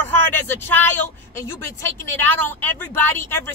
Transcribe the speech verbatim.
hurt as a child and you've been taking it out on everybody ever